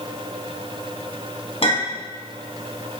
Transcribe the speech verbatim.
(no speech)